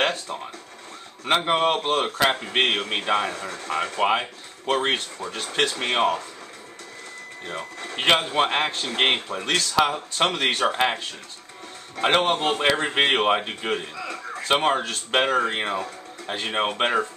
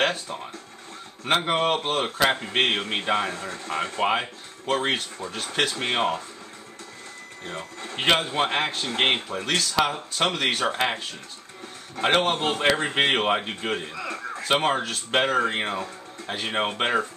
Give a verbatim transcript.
Best on. I'm not gonna upload a crappy video of me dying a hundred times. Why? What reason for it? Just piss me off. You know, you guys want action gameplay. At least how some of these are actions. I don't upload every video I do good in. Some are just better, you know, as you know, better